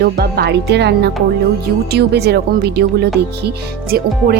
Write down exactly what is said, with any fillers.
বা বাড়িতে রান্না করলেও ইউটিউবে যেরকম ভিডিওগুলো দেখি যে উপরে